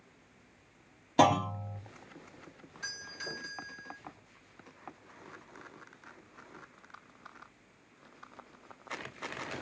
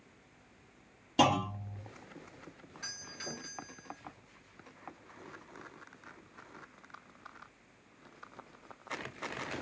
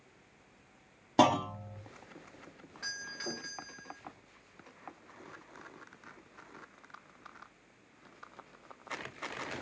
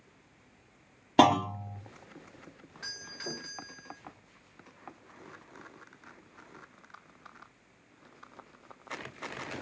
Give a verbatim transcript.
(no speech)